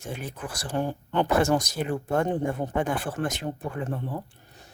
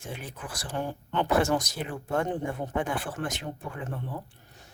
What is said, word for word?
Les cours seront en présentiel ou pas, nous n'avons pas d'informations pour le moment.